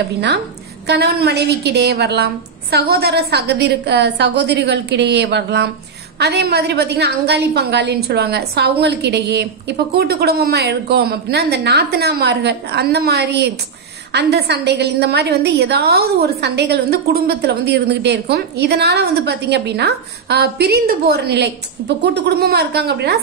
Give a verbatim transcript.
அப்படின்னா கணவன் மனைவிக்கிடையே வரலாம், சகோதர சகோதரி சகோதரிகளுக்கிடையே வரலாம். அதே மாதிரி பாத்தீங்கன்னா அங்காளி பங்காளின்னு சொல்லுவாங்க, சோ அவங்களுக்கு இடையே. இப்ப கூட்டு குடும்பமா இருக்கோம் அப்படின்னா அந்த நாத்தனாமார்கள் அந்த மாதிரி அந்த சண்டைகள், இந்த மாதிரி வந்து ஏதாவது ஒரு சண்டைகள் வந்து குடும்பத்துல வந்து இருந்துகிட்டே இருக்கும். இதனால வந்து பாத்தீங்க அப்படின்னா பிரிந்து போற நிலை. இப்ப கூட்டு குடும்பமா இருக்காங்க அப்படின்னா